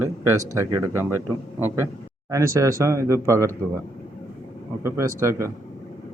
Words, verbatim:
പേസ്റ്റാക്കി എടുക്കാൻ പറ്റും. ഓക്കെ, അതിന് ശേഷം ഇത് പകർത്തുക. ഓക്കെ, പേസ്റ്റാക്കുക.